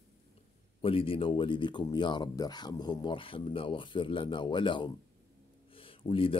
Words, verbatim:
والدينا ووالديكم يا رب ارحمهم وارحمنا واغفر لنا ولهم. ولذا